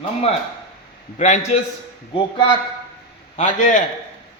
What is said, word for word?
ನಮ್ಮ ಬ್ರಾಂಚಸ್ ಗೋಕಾಕ್ ಹಾಗೆ